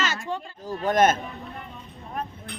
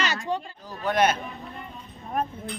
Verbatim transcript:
છોકરા બોલે